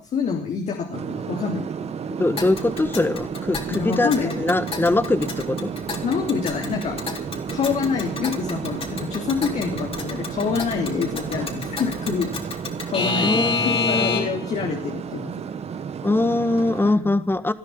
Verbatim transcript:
そういうのも言いたかったのわかんないけど。ど, どういうことそれは？く首だな生首ってこと？生首じゃない、なんか顔がない、よくさ、著作権とかって顔がない映像ってあるんですよ。首、顔がない、首から上を切られてるっていう。ああ、あはは。